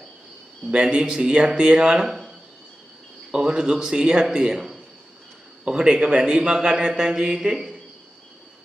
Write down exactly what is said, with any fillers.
බැඳීම් සීයක් තියෙනවා නම් ඔබට දුක් සීයක් තියෙනවා. ඔබට එක බැඳීමක් ගන්න නැත්නම් ජීවිතේ